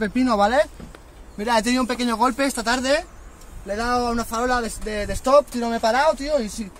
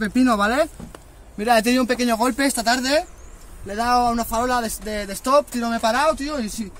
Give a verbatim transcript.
pepino, ¿vale? Mira, he tenido un pequeño golpe esta tarde. Le he dado a una farola de, de, de stop, tío, no me he parado, tío, y sí.